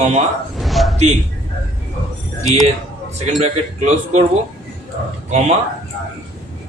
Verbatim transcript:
কমা তিন দিয়ে second bracket close করব, কমা